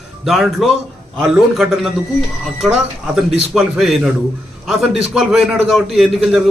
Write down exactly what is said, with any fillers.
దాంట్లో ఆ లోన్ కట్టనందుకు అక్కడ అతను డిస్క్వాలిఫై అయినాడు. అతను డిస్క్వాలిఫై అయినాడు కాబట్టి ఎన్నికలు జరగ